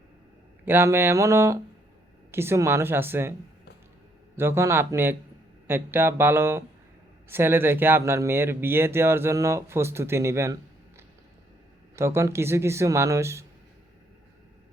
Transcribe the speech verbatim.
গ্রামে এমনও কিছু মানুষ আছে, যখন আপনি একটা ভালো ছেলে দেখে আপনার মেয়ের বিয়ে দেওয়ার জন্য প্রস্তুতি নেবেন, তখন কিছু কিছু মানুষ